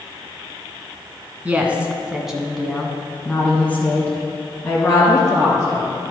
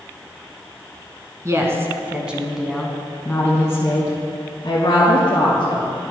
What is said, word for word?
"Yes," said Jimmie Dale, nodding his head, "I rather thought so.